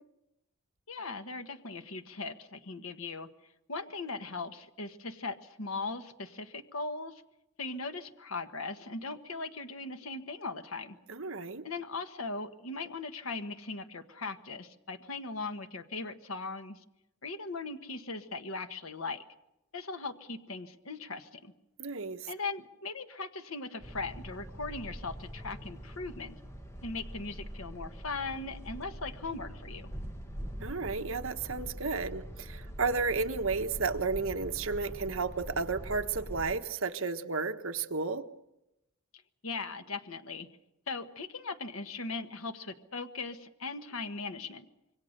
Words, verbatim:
Yeah, there are definitely a few tips I can give you. One thing that helps is to set small, specific goals so you notice progress and don't feel like you're doing the same thing all the time. All right. And then also, you might want to try mixing up your practice by playing along with your favorite songs or even learning pieces that you actually like. This will help keep things interesting. Nice. And then maybe practicing with a friend or recording yourself to track improvement can make the music feel more fun and less like homework for you. All right. Yeah, that sounds good. Are there any ways that learning an instrument can help with other parts of life, such as work or school? Yeah, definitely. So, picking up an instrument helps with focus and time management